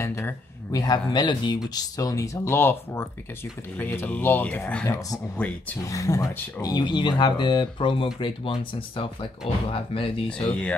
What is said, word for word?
Blender. We yeah. have Melody, which still needs a lot of work because you could create a lot yeah, of different decks. Way too much. Oh you even have God. the promo grade ones and stuff like also have Melody. So yeah.